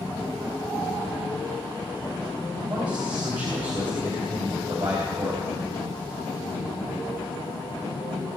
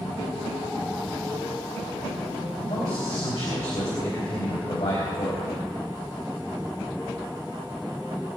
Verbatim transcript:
Some chips was the entertainment provided for it.